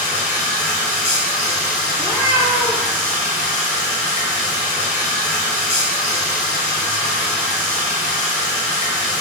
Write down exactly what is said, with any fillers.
(no speech)